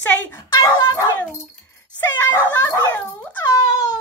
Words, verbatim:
Say, I love you. Say, I love you. Oh.